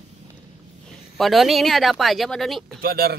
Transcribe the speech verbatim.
Pak Doni, ini ada apa aja Pak Doni? Itu ada